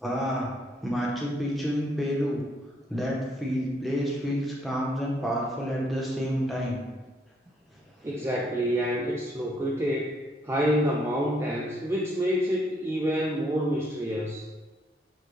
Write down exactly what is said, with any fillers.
Ah, Machu Picchu in Peru. That feel, place feels calm and powerful at the same time. Exactly, and it's located high in the mountains, which makes it even more mysterious.